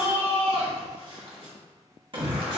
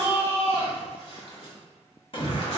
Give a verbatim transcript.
(no speech)